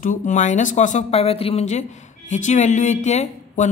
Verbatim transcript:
to minus cos of pi by three म्हणजे ह्याची value येते वन